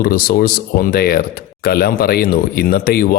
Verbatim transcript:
Resource on the earth. Kalam പറയുന്നു, ഇന്നത്തെ യുവാക്കൾ